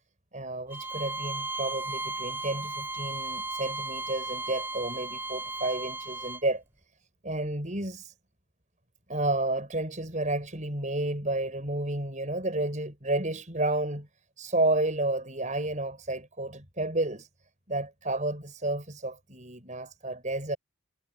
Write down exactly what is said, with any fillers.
uh, which could have been probably between ten to fifteen centimeters in depth, or maybe four to five inches in depth. And these uh, trenches were actually made by removing, you know, the reg- reddish brown soil or the iron oxide coated pebbles that covered the surface of the Nazca Desert.